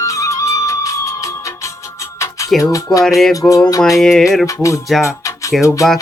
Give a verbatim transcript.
কেউ করে গো মায়ের পূজা, কেউ বা